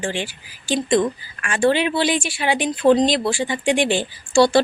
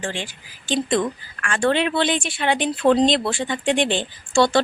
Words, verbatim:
আদরের, কিন্তু আদরের বলেই যে সারাদিন ফোন নিয়ে বসে থাকতে দেবে তত